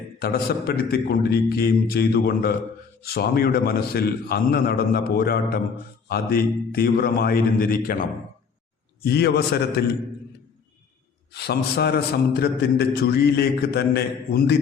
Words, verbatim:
തടസ്സപ്പെടുത്തിക്കൊണ്ടിരിക്കുകയും ചെയ്തുകൊണ്ട് സ്വാമിയുടെ മനസ്സിൽ അന്ന് നടന്ന പോരാട്ടം അതിതീവ്രമായിരുന്നിരിക്കണം. ഈ അവസരത്തിൽ സംസാര സമുദ്രത്തിൻ്റെ ചുഴിയിലേക്ക് തന്നെ ഉന്തി